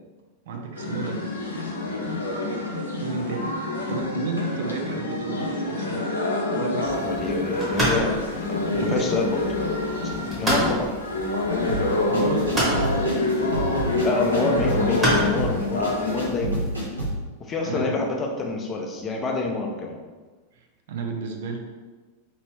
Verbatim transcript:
وعندك اسمه ده مين تاني؟ مين اكتر لعيب ما فيهاش سؤال برضه. لا انوار مين مين انوار انوار دايما، وفي اصلا لعيبه حبيتها اكتر من سواريز يعني بعد نيمار كمان. انا بالنسبه لي